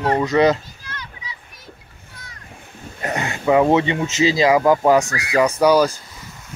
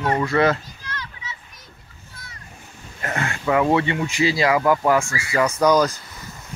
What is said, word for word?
Мы уже проводим учения об опасности. Осталось